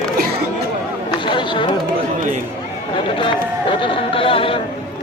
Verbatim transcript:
शृंखला आहे.